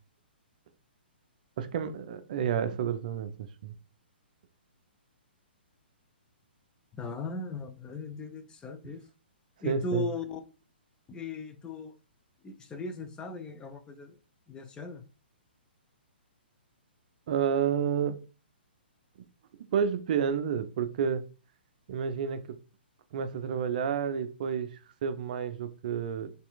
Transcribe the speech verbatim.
Acho que é, é, é esse é o tratamento, acho. Ah, é interessante isso. E Sim, sim. tu, e tu estarias interessado em alguma coisa desse género? Ah, Pois depende, porque imagina que eu começo a trabalhar e depois recebo mais do que